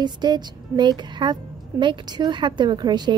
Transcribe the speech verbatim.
Stitch make have make two half double crochet